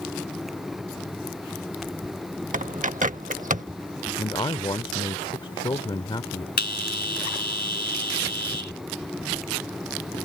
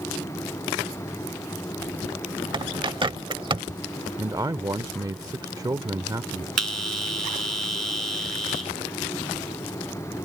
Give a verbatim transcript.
And I once made six children happy.